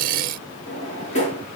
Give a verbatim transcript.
(no speech)